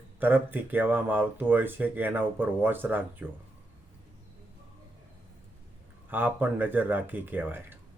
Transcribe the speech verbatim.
તરફથી કહેવામાં આવતું હોય છે કે એના ઉપર વોચ રાખજો. આ પણ નજર રાખી કહેવાય.